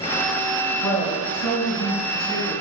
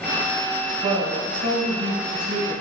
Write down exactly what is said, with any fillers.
Well, it's going to be